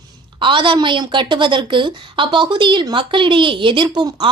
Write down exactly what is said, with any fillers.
ஆதார் மையம் கட்டுவதற்கு அப்பகுதியில் மக்களிடையே எதிர்ப்பும்